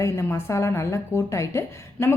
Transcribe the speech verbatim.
இந்த மசாலா நல்லா கோட் ஆகிட்டு நமக்கு